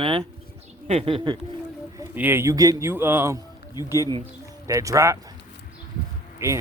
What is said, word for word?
man. Yeah, you get you um you getting that drop